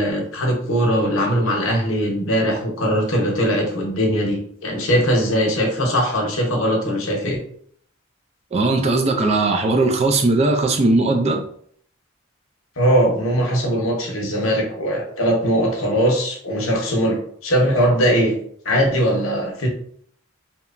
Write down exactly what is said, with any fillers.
اتحاد الكورة واللي عمله مع الأهلي امبارح والقرارات اللي طلعت والدنيا دي، يعني شايفها ازاي؟ شايفها صح ولا شايفها غلط ولا شايف ايه؟ اه انت قصدك على حوار الخصم ده، خصم النقط ده. اه ان هم حسبوا الماتش للزمالك وثلاث نقط خلاص ومش هيخصموا له. شايف الحوار ده ايه؟ عادي ولا في